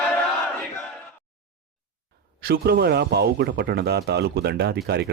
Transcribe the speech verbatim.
ಶುಕ್ರವಾರ ಪಾವುಗಡ ಪಟ್ಟಣದ ತಾಲೂಕು ದಂಡಾಧಿಕಾರಿಗಳ